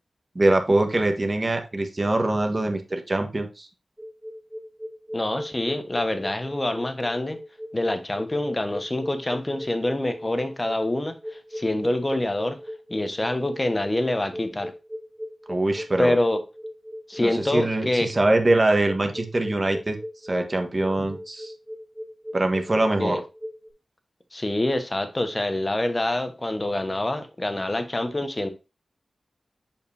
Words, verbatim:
del apodo que le tienen a Cristiano Ronaldo de míster Champions. No, sí, la verdad es el jugador más grande de la Champions, ganó cinco Champions siendo el mejor en cada una, siendo el goleador, y eso es algo que nadie le va a quitar. Uy, pero Pero no sé si, siento si que sabes de la del Manchester United, o sea, Champions, para mí fue la mejor. eh, sí, exacto, o sea, él, la verdad, cuando ganaba, ganaba la Champions,